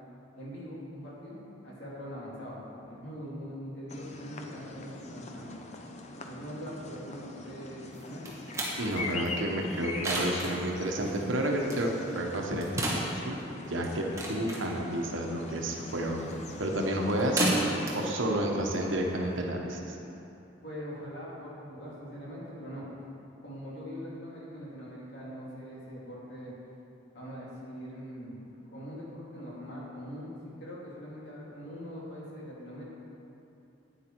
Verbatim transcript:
en vivo un partido, hacia otro lado avanzado. No, no, no, no, te digo que no, la verdad que me quedó muy interesante, pero ahora que quiero hacer esto, ya que tú analizas lo que es el juego, pero también lo juegas o solo entras en directamente al análisis. Pues ojalá por jugar sinceramente, pero no. Como yo vivo en Latinoamérica, en Latinoamérica no se ve ese deporte, vamos a decir, como un deporte normal, común. Sí, creo que solamente habrá como uno o dos países de Latinoamérica